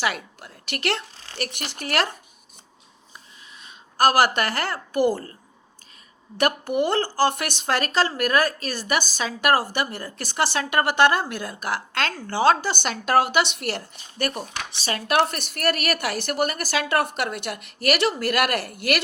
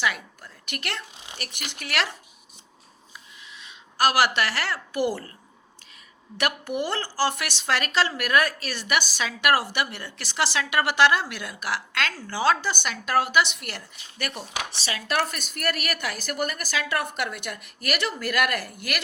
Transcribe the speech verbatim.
Side पर है। ठीक है, एक चीज़ क्लियर। अब आता है पोल। The pole of A spherical mirror is the centre of the mirror. किसका सेंटर बता रहा है? मिरर का। And not the centre of the sphere. देखो सेंटर ऑफ स्फीयर ये था, इसे बोलेंगे सेंटर ऑफ कर्वेचर। ये जो मिरर है, ये